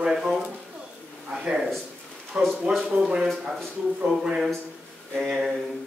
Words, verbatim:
At home, I had pro sports programs, after school programs, and